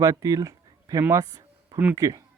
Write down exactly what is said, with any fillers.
विदर्भातील फेमस फुनके